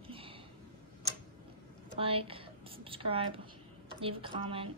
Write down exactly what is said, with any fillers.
like, subscribe, leave a comment.